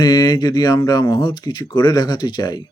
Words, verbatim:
যদি আমরা মহৎ কিছু করে দেখাতে চাই,